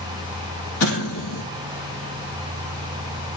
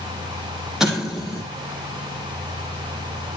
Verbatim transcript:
(no speech)